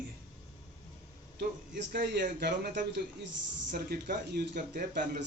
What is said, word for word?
तो इसका ये घरों में तभी तो इस सर्किट का यूज करते हैं पैरेलल